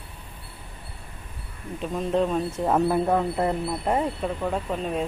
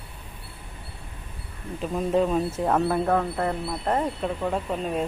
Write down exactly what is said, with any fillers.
ఇంటి ముందు మంచి అందంగా ఉంటాయి అన్నమాట. ఇక్కడ కూడా కొన్ని